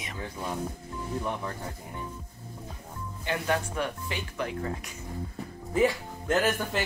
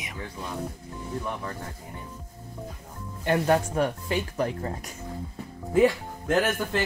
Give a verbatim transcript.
There's a lot of we love our Titanium. And that's the fake bike rack. Yeah, that is the fake.